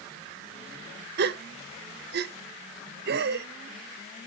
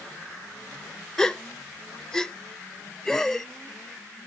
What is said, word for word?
(no speech)